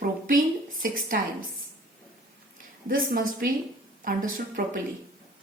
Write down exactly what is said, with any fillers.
propene six times. This must be understood properly.